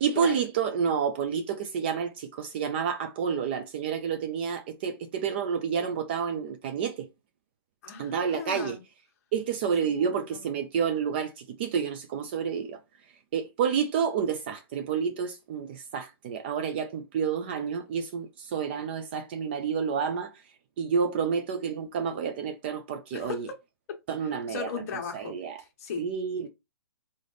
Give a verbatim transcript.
Y Polito, no, Polito que se llama el chico, se llamaba Apolo, la señora que lo tenía, este, este perro lo pillaron botado en Cañete, andaba en la calle. Este sobrevivió porque se metió en lugares chiquititos, yo no sé cómo sobrevivió. Eh, Polito, un desastre, Polito es un desastre, ahora ya cumplió dos años y es un soberano desastre, mi marido lo ama y yo prometo que nunca más voy a tener perros porque, oye, son una mega responsabilidad. Sí.